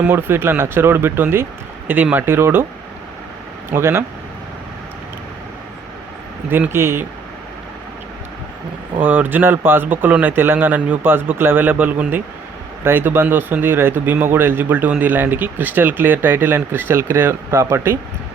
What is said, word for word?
మూడు ఫీట్ల నక్ష road bit ఉంది. ఇది మట్టి రోడ్డు, ఓకేనా. దీనికి ఒరిజినల్ పాస్బుక్లు ఉన్నాయి, తెలంగాణ న్యూ పాస్బుక్లు అవైలబుల్గా ఉంది. రైతు బంధు వస్తుంది, రైతు బీమా కూడా ఎలిజిబిలిటీ ఉంది. ల్యాండ్కి crystal clear title and crystal clear property.